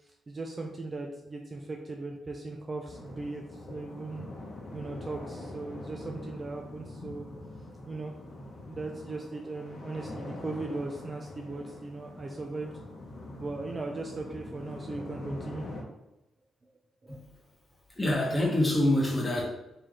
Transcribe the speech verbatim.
It's just something that gets infected when person coughs, breathes, or even you know talks. So it's just something that happens. So you know that's just it. And honestly, the COVID was nasty, but you know I survived. Well, you know I'll just stop here for now, so you can continue. Yeah, thank you so much for that.